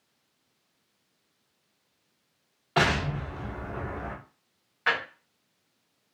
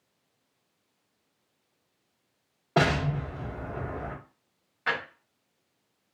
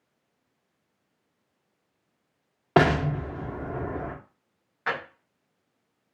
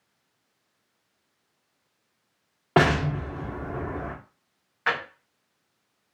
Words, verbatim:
(no speech)